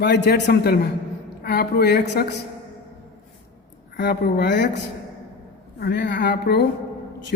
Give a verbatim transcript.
Y Z સમતલમાં આ આપણું એક્સ અક્ષ, આ આપણું વાય અક્ષ અને આ આપણો